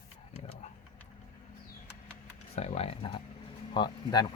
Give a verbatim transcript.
เดี๋ยวใส่ไว้นะครับเพราะด้าน